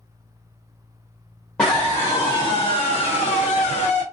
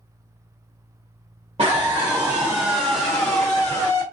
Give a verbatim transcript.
(no speech)